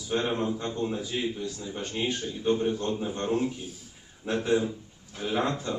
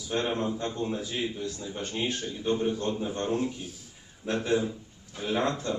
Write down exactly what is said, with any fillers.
Sfera, mam taką nadzieję, to jest najważniejsze i dobre, godne warunki na te lata